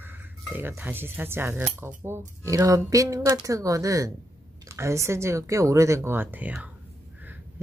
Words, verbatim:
저희가 다시 사지 않을 거고, 이런 핀 같은 거는 안 쓴 지가 꽤 오래된 것 같아요.